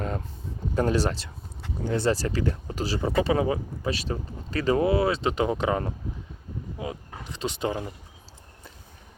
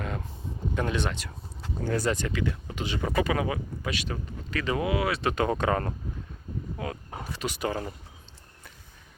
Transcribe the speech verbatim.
каналізацію. Каналізація піде, отут вже прокопана, бачите, піде ось до того крану, от в ту сторону.